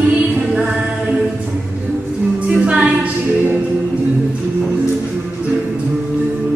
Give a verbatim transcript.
to find you.